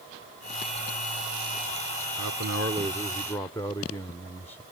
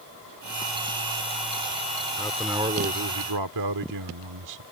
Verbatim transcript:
Half an hour later, he dropped out again on the